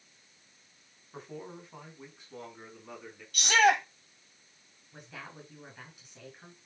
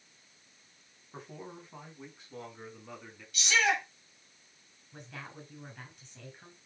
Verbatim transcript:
For four or five weeks longer, the mother... Shit! Was that what you were about to say, Kung?